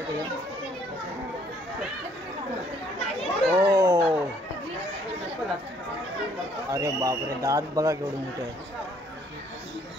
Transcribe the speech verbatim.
ओ अरे बापरे, दात बघा केवढे मोठे आहे.